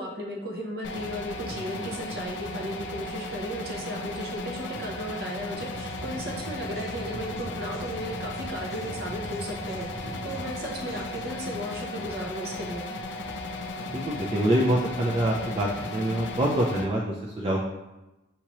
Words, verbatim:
आपने मेरे को हिम्मत दी और मेरे को जीवन की सच्चाई दिखाने की कोशिश करी, और जैसे आपने जो छोटे छोटे कदम बताया मुझे, तो मुझे सच में लग रहा है कि अगर मैं इनको अपनाऊँ तो मेरे काफ़ी कारगर साबित हो सकते हैं। तो मैं सच में आपके दिल से बहुत शुक्रगुजार हूँ इसके लिए। बिल्कुल, देखिए मुझे भी बहुत अच्छा लगा आपकी बात करने में, और बहुत बहुत धन्यवाद मुझसे सुझाव